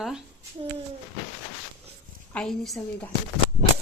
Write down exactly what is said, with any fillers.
आईने सगळे घासले.